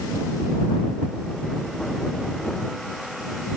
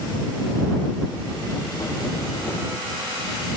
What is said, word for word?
(no speech)